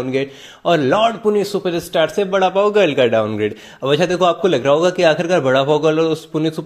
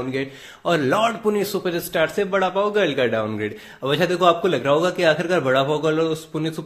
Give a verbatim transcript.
Downgrade और Lord Pune superstar से बड़ा पाव गर्ल का डाउनग्रेड। अब अच्छा देखो, आपको लग रहा होगा कि आखिरकार बड़ा पाव गर्ल और उस पुणे